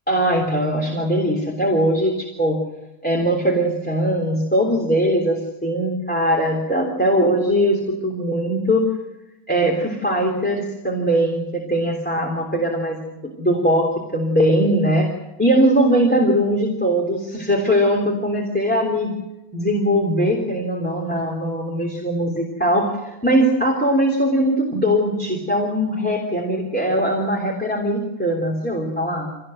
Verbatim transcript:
Ah, então eu acho uma delícia. Até hoje, tipo, é, Mumford and Sons, todos eles, assim, cara, até até hoje eu escuto muito. É, Foo Fighters também, que tem essa, uma pegada mais do rock também, né? E anos noventa grunge todos. Foi onde eu comecei a me desenvolver, querendo ou não, na- no, no meu estilo musical. Mas atualmente estou ouvindo muito Dolce, que é um rap, ameri- ela é uma rapper americana. Você já ouviu falar?